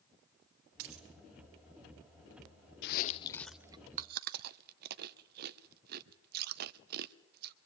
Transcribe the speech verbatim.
(no speech)